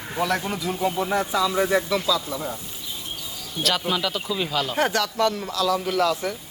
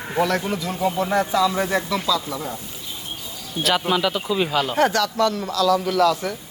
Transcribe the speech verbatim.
গলায় কোনো ঝোল কম্পন না, চামড়া যে একদম পাতলা ভাইয়া। জাতমানটা তো খুবই ভালো। হ্যাঁ জাতমান আলহামদুলিল্লাহ আছে,